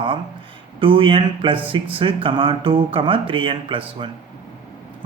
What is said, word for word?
two n plus six comma two comma three n plus one